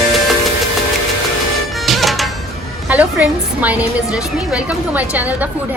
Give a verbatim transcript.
Hello friends, my name is Rashmi. Welcome to my channel The Food